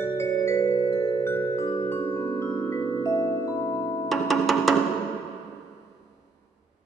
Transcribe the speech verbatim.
(no speech)